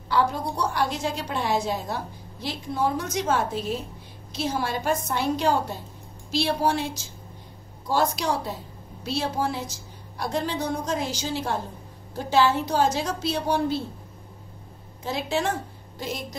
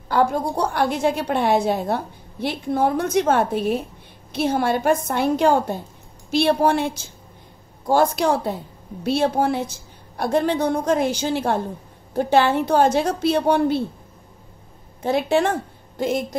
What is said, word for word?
आप लोगों को आगे जाके पढ़ाया जाएगा। ये एक नॉर्मल सी बात है ये कि हमारे पास साइन क्या होता है, P अपॉन एच, कॉस क्या होता है, B अपॉन एच। अगर मैं दोनों का रेशियो निकालूं तो टैन ही तो आ जाएगा P अपॉन बी, करेक्ट है ना। तो एक